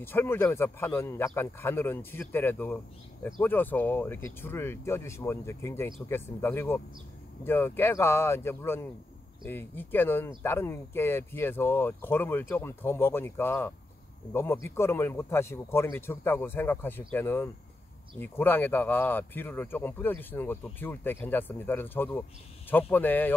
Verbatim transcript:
철물점에서 파는 약간 가늘은 지주대라도 꽂아서 이렇게 줄을 띄워주시면 이제 굉장히 좋겠습니다. 그리고 이제 깨가 이제 물론 이 깨는 다른 깨에 비해서 거름을 조금 더 먹으니까 너무 밑거름을 못 하시고 거름이 적다고 생각하실 때는 이 고랑에다가 비료를 조금 뿌려주시는 것도 비울 때 괜찮습니다. 그래서 저도 전번에